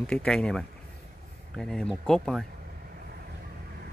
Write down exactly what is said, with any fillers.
cái cây này bạn, cây này là một cốt thôi.